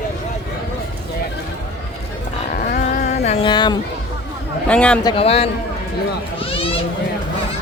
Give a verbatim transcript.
นางงามนางงามจักรวาล